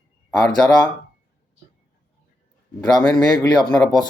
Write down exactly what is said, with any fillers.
আর যারা গ্রামের মেয়েগুলি আপনারা পছন্দ